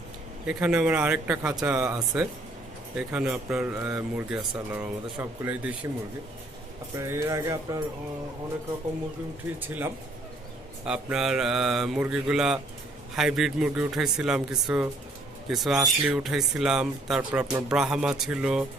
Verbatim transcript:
এখানে আমার আরেকটা খাঁচা আছে, এখানে আপনার মুরগি আছে আল্লাহর রহমতে, সবগুলোই দেশি মুরগি। আপনার এর আগে আপনার অনেক রকম মুরগি উঠিয়েছিলাম, আপনার মুরগিগুলা হাইব্রিড মুরগি উঠাইছিলাম, কিছু কিছু আসলি উঠাইছিলাম, তারপর আপনার ব্রাহ্মা ছিল।